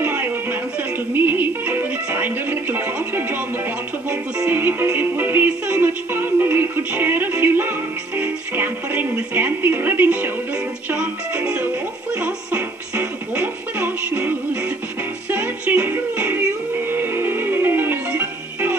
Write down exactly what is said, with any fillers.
My old man said to me, let's find a little cottage on the bottom of the sea. It would be so much fun, we could share a few larks, scampering with Scampy, rubbing shoulders with sharks. So off with our socks, off with our shoes, searching for